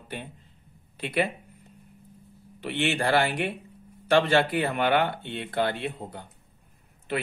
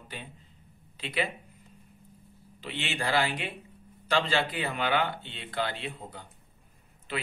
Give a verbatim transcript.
होते हैं, ठीक है। तो ये इधर आएंगे तब जाके हमारा ये कार्य होगा।